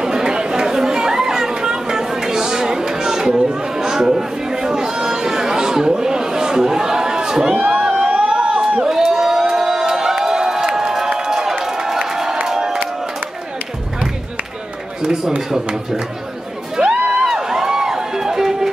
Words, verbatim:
Scroll, scroll, scroll, scroll, scroll. So this song is called Mouth Turn.